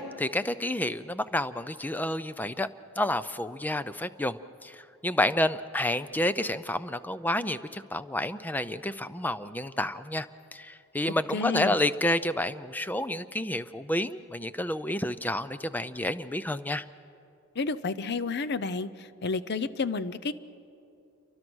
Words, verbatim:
thì các cái ký hiệu nó bắt đầu bằng cái chữ ơ như vậy đó, nó là phụ gia được phép dùng. Nhưng bạn nên hạn chế cái sản phẩm mà nó có quá nhiều cái chất bảo quản hay là những cái phẩm màu nhân tạo nha. Thì mình cũng có thể là OK. liệt kê cho bạn một số những cái ký hiệu phổ biến và những cái lưu ý lựa chọn để cho bạn dễ nhận biết hơn nha. Nếu được vậy thì hay quá rồi bạn. Bạn liệt kê giúp cho mình cái cái